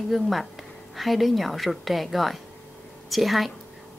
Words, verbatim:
Gương mặt hai đứa nhỏ rụt rè gọi: "Chị Hạnh,